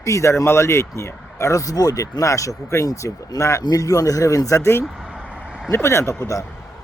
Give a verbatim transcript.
підари малолітні розводять наших українців на мільйони гривень за день, непонятно куди.